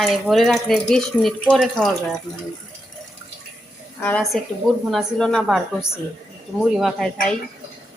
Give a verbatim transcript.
পানি ভরে রাখলে বিশ মিনিট পরে খাওয়া যায় আপনার। আর আছে একটু বুট ভুনা ছিল না, বার করছি, একটু মুড়ি মাখায় খাই,